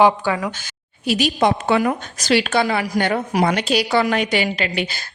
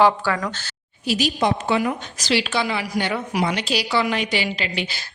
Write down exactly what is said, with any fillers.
Popcorn. ఇది popcorn, sweet corn అంటున్నారు. మనకి ఏ కార్న్ అయితే ఏంటండి,